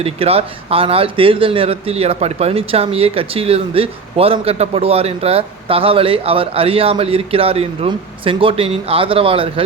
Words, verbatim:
இருக்கிறார். ஆனால் தேர்தல் நேரத்தில் எடப்பாடி பழனிசாமியே கட்சியிலிருந்து ஓரம் கட்டப்படுவார் என்ற தகவலை அவர் அறியாமல் இருக்கிறார் என்றும் செங்கோட்டையனின் ஆதரவாளர்கள்